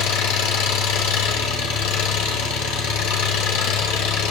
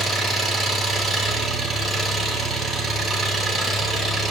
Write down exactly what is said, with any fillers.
(no speech)